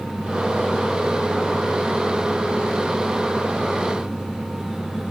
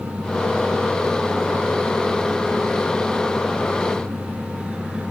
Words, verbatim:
(no speech)